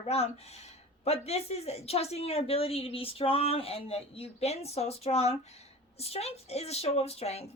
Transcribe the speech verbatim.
around. But this is trusting your ability to be strong, and that you've been so strong. Strength is a show of strength.